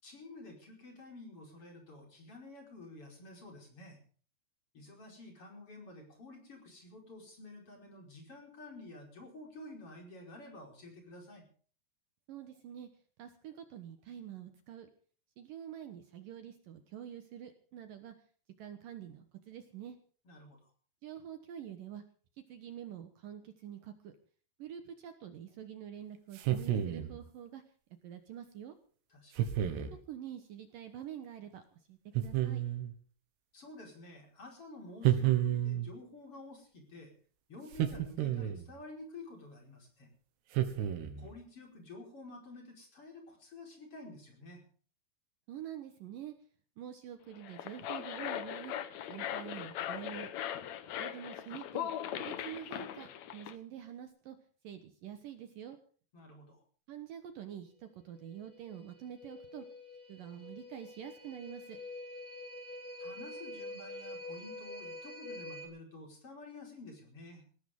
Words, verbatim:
チームで休憩タイミングを揃えると気兼ねなく休めそうですね。忙しい看護現場で効率よく仕事を進めるための時間管理や情報共有のアイデアがあれば教えてください。そうですね。タスクごとにタイマーを使う、始業前に作業リストを共有するなどが時間管理のコツですね。なるほど。情報共有では引き継ぎメモを簡潔に書く、グループチャットで急ぎの連絡を共有する方法が役立ちますよ。確かに。特に知りたい場面があれば教えてください。そうですね。朝の申し込みで情報が多すぎて、読みや抜けたり伝わりにくいことがありますね。効率よく情報をまとめて伝えるコツが知りたいんですよね。そうなんですね。申し送りで情報が多い場合、全体への共有、それでの処理点、別の変化の順で話すと整理しやすいですよ。なるほど。患者ごとに一言で要点をまとめておくと、聞く側も理解しやすくなります。話す順番やポイントを一言でまとめると伝わりやすいんですよね。